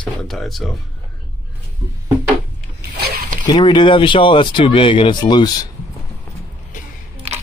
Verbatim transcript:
to untie itself. Can you redo that, Vishal? That's too big and it's loose.